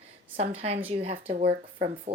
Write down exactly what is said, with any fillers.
Sometimes you have to work from four